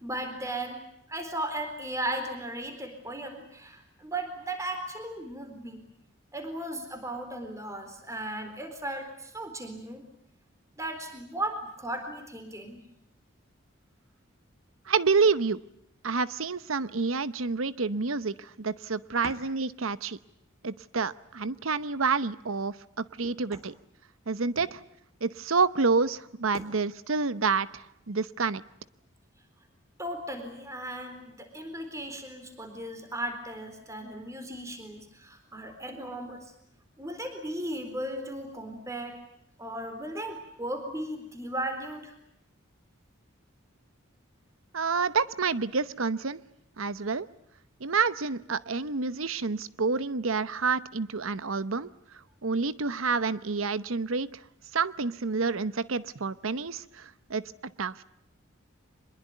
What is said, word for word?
But then I saw an A I generated poem, but that actually moved me. It was about a loss and it felt so genuine. That's what got me thinking. I believe you. I have seen some A I generated music that's surprisingly catchy. It's the uncanny valley of a creativity, isn't it? It's so close, but there's still that disconnect. Totally, and the implications for these artists and the musicians are enormous. Will they be able to compare or will their work be devalued? Uh, that's my biggest concern as well. Imagine a young musicians pouring their heart into an album only to have an A I generate something similar in seconds for pennies. It's a tough.